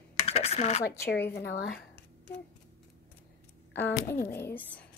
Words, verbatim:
So it smells like cherry vanilla. Um, anyways,